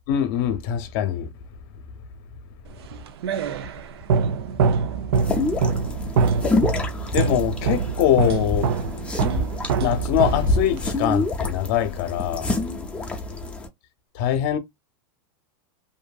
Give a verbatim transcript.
うんうん、確かに。네. でも結構夏の暑い期間って長いから大変